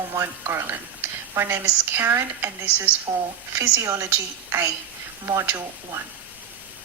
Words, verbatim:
One Garland. My name is Karen and this is for Physiology A, Module one.